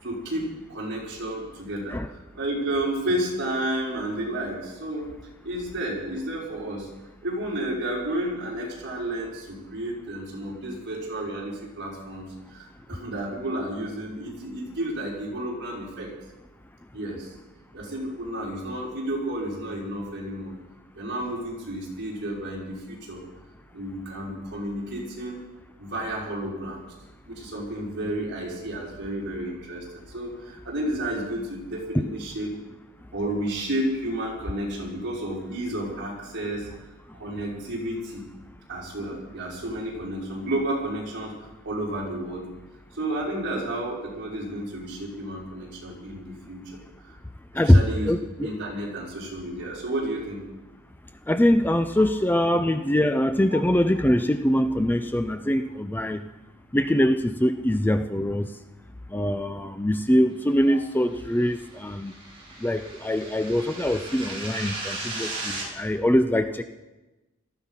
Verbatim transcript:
to keep connection together, like um, FaceTime and the likes. So it's there, it's there for us. Even uh, they are going an extra length to create um, some of these virtual reality platforms that people are using. It, it gives like a hologram effect. Yes, you're seeing people now. It's not video call is not enough anymore. You're now moving to a stage whereby in the future you can be communicating via holograms, which is something very I see as very very interesting. So I think design is going to definitely shape or reshape human connection because of ease of access, connectivity as well. There are so many connections, global connections all over the world. So I think that's how technology is going to reshape human connection in the future, especially Absolutely. internet and social media. So what do you think? I think on social media, I think technology can reshape human connection. I think uh, by making everything so easier for us. Um, you see so many surgeries and like I, I there was something I was seeing online that previously I always like checking